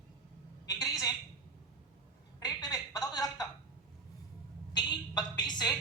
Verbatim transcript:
increase in trade payback बताओ तो जरा कितना तीन बीस से